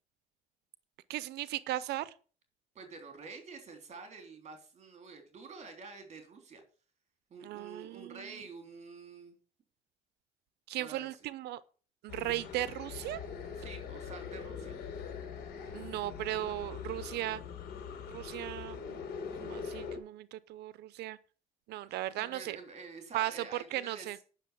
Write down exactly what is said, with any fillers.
¿Qué significa zar? Pues de los reyes, el zar, el más mm, uy, el duro de allá es de Rusia. Un, un, un Ah, rey, un, ¿quién por fue el así. último rey de Rusia? Sí, o zar de Rusia. No, pero Rusia, Rusia, ¿cómo así? ¿En qué momento tuvo Rusia? No, la verdad no sé. Eh, eh, zar, Paso eh, hay porque no sé. tres.